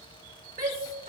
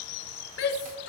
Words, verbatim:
(no speech)